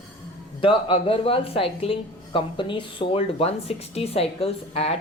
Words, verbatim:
The Agarwal Cycling Company sold one hundred sixty cycles at